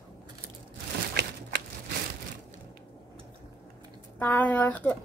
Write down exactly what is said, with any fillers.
当然是。